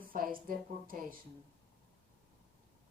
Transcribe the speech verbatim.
face deportation.